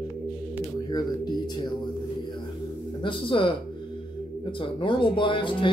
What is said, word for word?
You'll hear the detail in the, uh, and this is a, it's a normal bias tape.